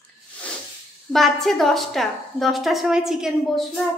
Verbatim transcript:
বাজছে দশটা দশটার সময় চিকেন বসলো।